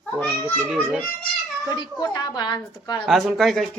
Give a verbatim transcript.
वरण घेतले लेझर कडी कोटा आबाळ आणत काळा. अजून काय काय